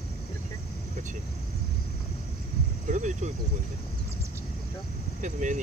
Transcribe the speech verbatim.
이렇게? 그치. 그래도 이쪽이 보고 있는데. 헤드 매니